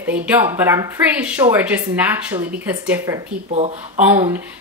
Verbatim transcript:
they don't, but I'm pretty sure just naturally because different people own